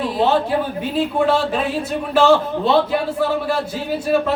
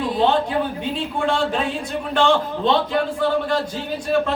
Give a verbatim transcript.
వాక్యము విని కూడా గ్రహించకుండా వాక్యానుసారముగా జీవించిన